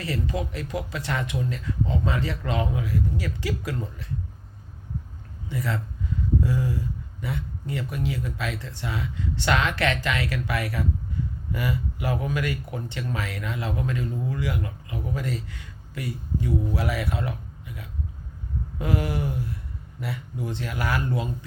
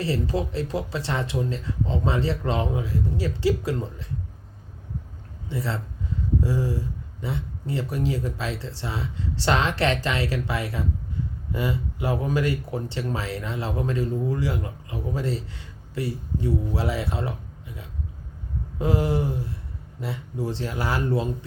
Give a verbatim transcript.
เห็นพวกไอ้พวกประชาชนเนี่ยออกมาเรียกร้องอะไรมันเงียบกิ๊บกันหมดเลยนะครับเออนะเงียบก็เงียบกันไปเถอะสาสาแก่ใจกันไปครับนะเราก็ไม่ได้คนเชียงใหม่นะเราก็ไม่ได้รู้เรื่องหรอกเราก็ไม่ได้ไปอยู่อะไรเขาหรอกนะครับเออนะดูสิร้านลวง